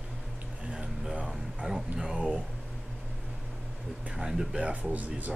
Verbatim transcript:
And um, I don't know, it kind of baffles these